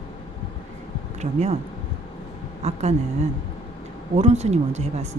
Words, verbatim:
그러면 아까는 오른손이 먼저 해봤으니까